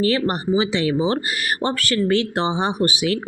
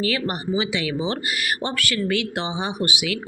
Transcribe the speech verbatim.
A Mahmood Taimur, option B Thwaha Hussain,